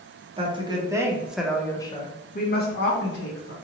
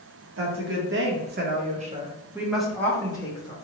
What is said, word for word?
"That's a good thing," said Alyosha. "We must often take some."